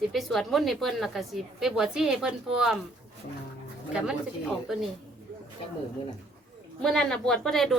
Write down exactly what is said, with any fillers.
สิไปสวดมนต์ให้เพิ่นแล้วก็สิไปบวชชีให้เพิ่นพร้อมก็มันสิออกตัวนี้แค่หมู่มื้อนั้นมื้อนั้นน่ะบวชบ่ได้